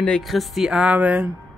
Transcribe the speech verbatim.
Christi, Amen.